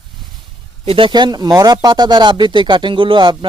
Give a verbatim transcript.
এই দেখেন মরা পাতা দ্বারা আবৃত এই কাটিংগুলো আপনার